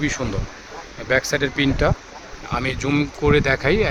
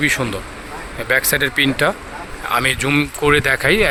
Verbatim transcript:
খুবই সুন্দর ব্যাক সাইডের পিনটা আমি জুম করে দেখাই।